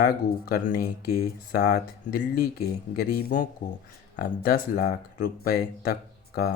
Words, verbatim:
लागू करने के साथ दिल्ली के गरीबों को अब दस लाख रुपए तक का